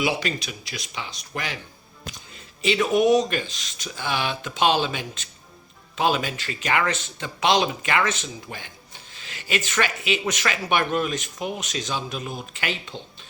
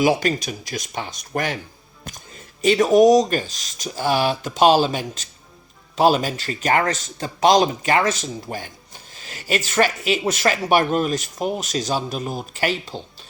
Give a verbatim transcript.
Loppington just passed when? In August, uh, the Parliament, parliamentary garrison, the Parliament garrisoned when? It, thre- it was threatened by Royalist forces under Lord Capel,